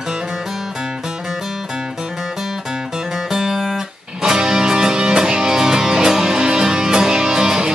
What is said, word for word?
(no speech)